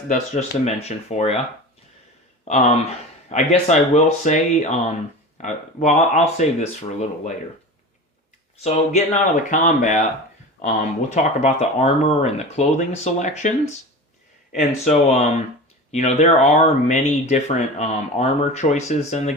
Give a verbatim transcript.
that's just a mention for you. Um, I guess I will say, um, I, well, I'll save this for a little later. So getting out of the combat, um, we'll talk about the armor and the clothing selections. And so, um, you know, there are many different um, armor choices in the